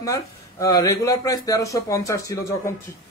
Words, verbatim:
আপনার regular price তেরোশো পঞ্চাশ ছিল যখন